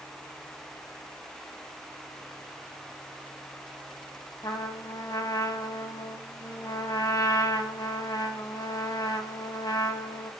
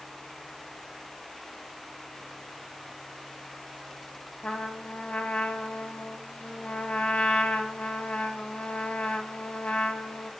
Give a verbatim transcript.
(no speech)